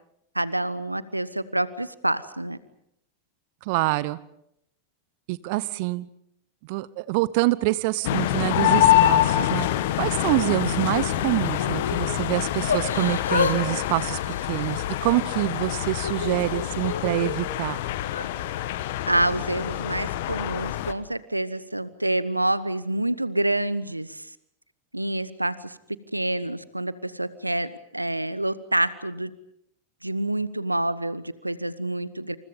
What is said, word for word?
Cada um manter o seu próprio espaço, né. Claro. E q assim, vo voltando pra esse assunto, né, dos espaços, né, quais são os erros mais comuns, né, que você vê as pessoas cometendo nos espaços pequenos e como que você sugere, assim, pra evitar? Ah, com certeza são ter móveis muito grandes em espaços pequenos, quando a pessoa quer, eh, lotar tudo de muito móvel, de coisas muito grandes.